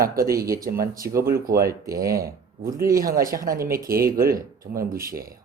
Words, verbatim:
아까도 얘기했지만 직업을 구할 때 우리를 향하신 하나님의 계획을 정말 무시해요.